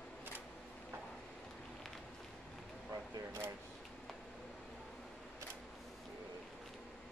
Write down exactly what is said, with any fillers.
Right there, nice.